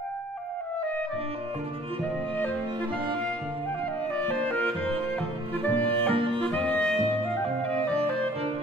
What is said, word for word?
(no speech)